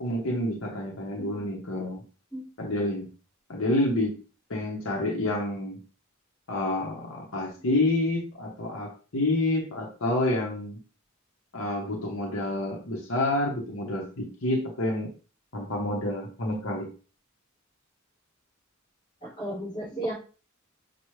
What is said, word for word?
Aku mungkin bisa tanya-tanya dulu nih ke Kak Delly. Kak Delly lebih pengen cari yang uh, pasif atau aktif atau yang uh, butuh modal besar, butuh modal sedikit, atau yang tanpa modal sama sekali? Nah, kalau bisa sih yang